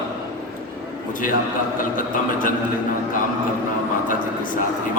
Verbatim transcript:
मुझे आपका कलकत्ता में जन्म लेना, काम करना, माता जी के साथ